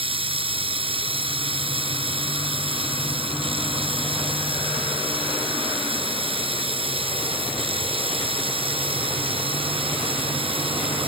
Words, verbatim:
(no speech)